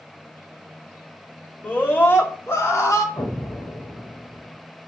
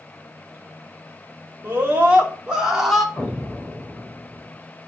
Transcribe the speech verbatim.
Oh, oh.